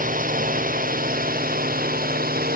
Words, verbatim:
(no speech)